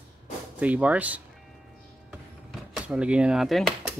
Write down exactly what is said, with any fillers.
three bars. So lagyan na natin.